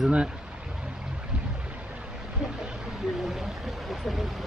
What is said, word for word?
isn't it?